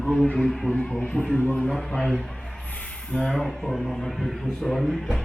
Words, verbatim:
รู้บุญคุณของผู้ที่ล่วงลับไปแล้วก็นำมาเป็นกุศล